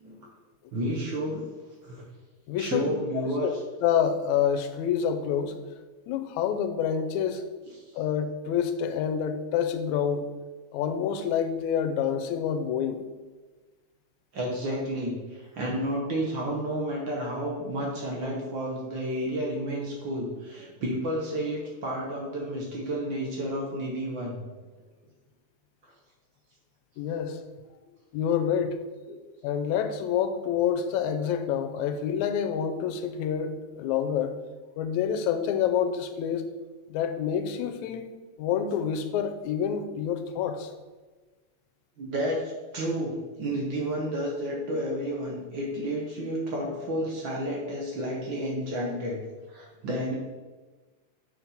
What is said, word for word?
We should We should show observe viewers. the uh, trees up close. Look how the branches uh, twist and the touch ground, almost like they are dancing or moving. Exactly. And notice how no matter how much sunlight falls, the area remains cool. People say it's part of the mystical nature of Nidhi One. Yes, you are right. And let's walk towards the exit now. I feel like I want to sit here longer, but there is something about this place that makes you feel want to whisper even your thoughts. That's true. Nidhi One does that to everyone. It leaves you thoughtful, silent, and slightly enchanted. The